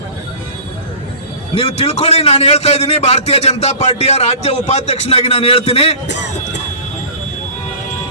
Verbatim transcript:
ನೀವು ತಿಳ್ಕೊಳ್ಳಿ. ನಾನು ಹೇಳ್ತಾ ಇದ್ದೀನಿ, ಭಾರತೀಯ ಜನತಾ ಪಾರ್ಟಿಯ ರಾಜ್ಯ ಉಪಾಧ್ಯಕ್ಷನಾಗಿ ನಾನು ಹೇಳ್ತೀನಿ,